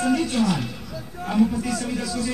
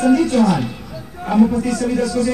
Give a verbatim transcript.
Condizione, abbiamo potuto vedere così.